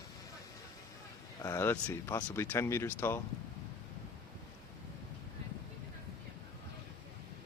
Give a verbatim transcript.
Uh, let's see, possibly ten meters tall.